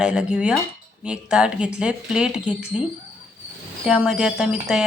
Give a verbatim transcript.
करायला घेऊया। मी एक ताट घेतले, प्लेट घेतली, त्यामध्ये आता मी तयार